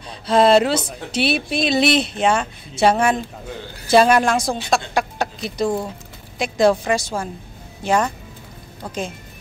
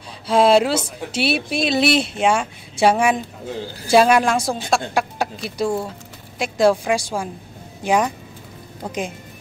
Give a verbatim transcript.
harus dipilih ya, jangan jangan langsung tek tek tek gitu. Take the fresh one ya. Oke. Okay.